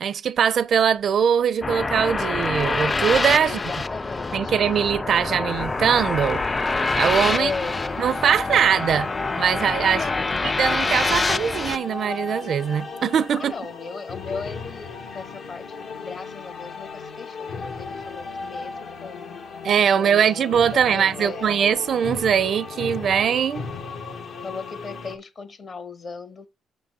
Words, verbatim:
A gente que passa pela dor de colocar o Diego. Tudo é sem querer militar já militando. O homem não faz nada, mas a, a gente ainda não quer usar a camisinha ainda, a maioria das vezes, né? Ah, não, o meu, o meu ele, nessa parte, graças a Deus, nunca se queixou. Ele falou que mesmo com... É, o meu é de boa também, mas eu conheço uns aí que vem... Falou que pretende continuar usando